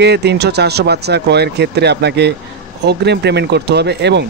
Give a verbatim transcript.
তিনশো চারশো বাচ্চা ক্রয়ের ক্ষেত্রে আপনাকে অগ্রিম পেমেন্ট করতে হবে এবং